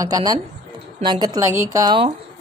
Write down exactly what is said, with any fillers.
Makanan nugget lagi kau.